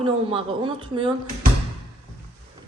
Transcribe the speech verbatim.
olmayı unutmayın.